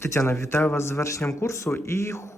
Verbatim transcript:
Тетяна, вітаю вас з завершенням курсу і